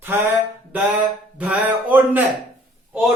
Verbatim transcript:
थ द ध और न। और